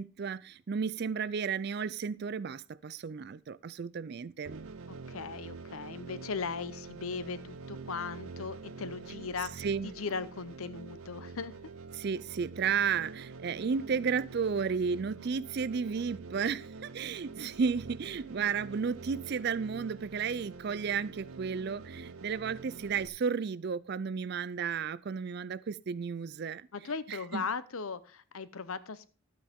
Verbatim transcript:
non mi sembra vera, ne ho il sentore, basta, passo a un altro, assolutamente. Okay, okay. Invece lei si beve tutto quanto e te lo gira ti Sì. gira il contenuto. Sì, sì, tra, ehm, integratori, notizie di VIP, sì, guarda, b notizie dal mondo, perché lei coglie anche quello. Delle volte sì, dai, sorrido quando mi manda quando mi manda queste news. Ma tu hai provato hai provato a